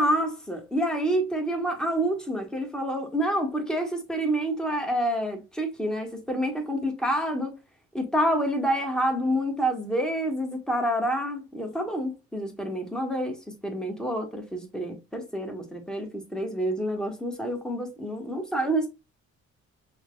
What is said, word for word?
Nossa, e aí teve uma, a última que ele falou, não, porque esse experimento é, é tricky, né? Esse experimento é complicado e tal, ele dá errado muitas vezes e tarará. E eu, tá bom, fiz o experimento uma vez, fiz o experimento outra, fiz o experimento terceira, mostrei pra ele, fiz três vezes, o negócio não saiu como você, não, não sai o resultado.